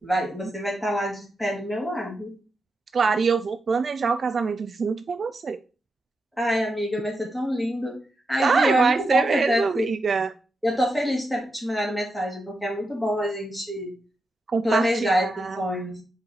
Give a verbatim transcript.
Vai, você vai estar lá de pé do meu lado. Claro, e eu vou planejar o casamento junto com você. Ai, amiga, vai ser tão lindo. Ai, Ai vai ser mesmo, amiga. Eu tô feliz de ter te mandado mensagem, porque é muito bom a gente planejar esses sonhos.